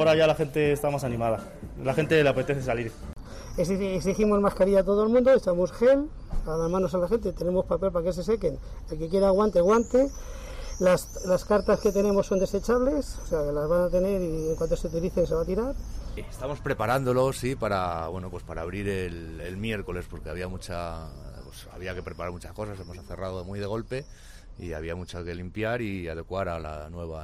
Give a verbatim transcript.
Ahora ya la gente está más animada, la gente le apetece salir. Exigimos mascarilla a todo el mundo, echamos gel a las manos a la gente, tenemos papel para que se sequen, el que quiera guante, guante. Las, las cartas que tenemos son desechables, o sea que las van a tener y en cuanto se utilicen se va a tirar. Estamos preparándolo, sí, para bueno pues para abrir el, el miércoles, porque había mucha pues, había que preparar muchas cosas, hemos cerrado muy de golpe y había mucho que limpiar y adecuar a la nueva